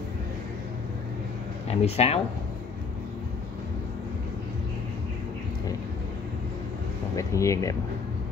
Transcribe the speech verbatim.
hai mươi sáu. Vẻ thiên nhiên đẹp.